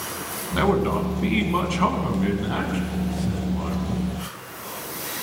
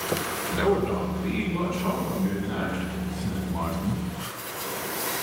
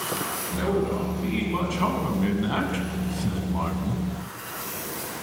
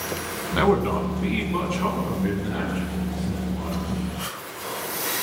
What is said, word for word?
That would not be much harm in that.